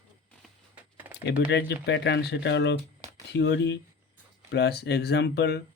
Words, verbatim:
এই বইটার যে প্যাটার্ন সেটা হলো থিওরি প্লাস এক্সাম্পল